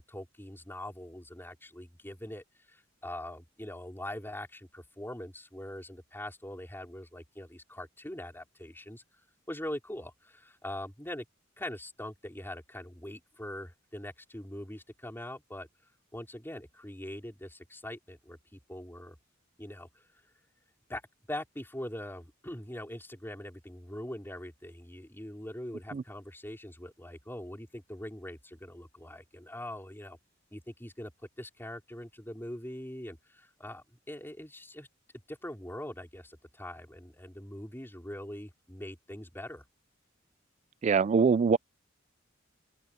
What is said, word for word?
Tolkien's novels and actually given it, uh, you know, a live action performance, whereas in the past, all they had was like, you know, these cartoon adaptations, was really cool. Um, then it kind of stunk that you had to kind of wait for the next two movies to come out, but once again, it created this excitement where people were, you know, back back before the, you know, Instagram and everything ruined everything, you you literally would have Mhm. conversations with like, "Oh, what do you think the ring rates are gonna look like?" And, "Oh, you know, you think he's gonna put this character into the movie?" And, um, it it it's just just a different world, I guess, at the time, and and the movies really made things better. Yeah, w w